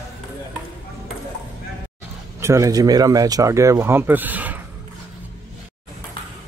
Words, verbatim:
चलें जी, मेरा मैच आ गया है वहाँ पर।